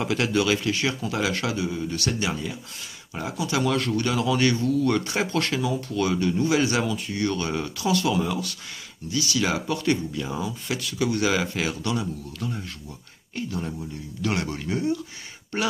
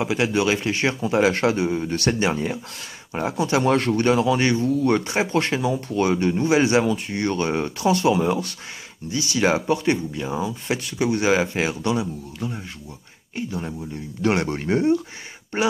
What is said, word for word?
peut-être de réfléchir quant à l'achat de, de cette dernière. Voilà. Quant à moi, je vous donne rendez-vous très prochainement pour de nouvelles aventures Transformers. D'ici là, portez-vous bien, faites ce que vous avez à faire dans l'amour, dans la joie et dans la, dans la bonne humeur. Plein